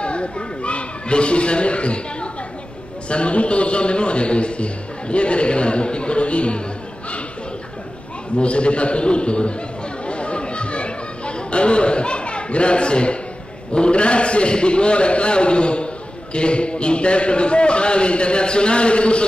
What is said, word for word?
Decisamente. Sanno tutto lo so a memoria questi. Gli avete regalato un piccolo limite. Voi siete fatto tutto però. Allora, grazie. Un grazie di cuore a Claudio che interprete ufficiale internazionale di